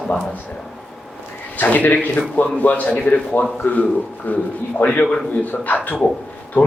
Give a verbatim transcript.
많았어요. 자기들의 기득권과 자기들의 권, 그, 그, 이 권력을 위해서 다투고